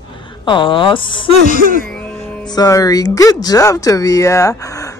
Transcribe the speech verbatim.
Oh, sorry. Good job, Tobia.